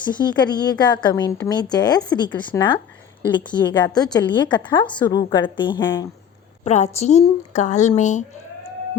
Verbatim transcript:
ही करिएगा, कमेंट में जय श्री कृष्णा लिखिएगा। तो चलिए कथा शुरू करते हैं। प्राचीन काल में